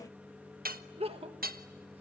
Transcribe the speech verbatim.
(no speech)